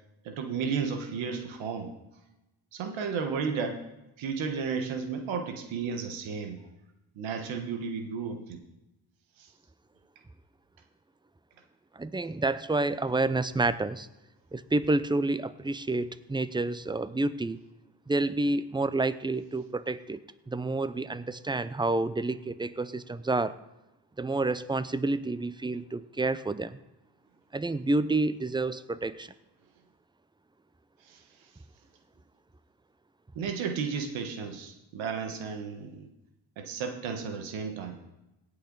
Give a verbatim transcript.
that took millions of years to form. Sometimes I worry that future generations may not experience the same natural beauty we grew up with. I think that's why awareness matters. If people truly appreciate nature's uh, beauty, they'll be more likely to protect it. The more we understand how delicate ecosystems are, the more responsibility we feel to care for them. I think beauty deserves protection. Nature teaches patience, balance, and acceptance at the same time.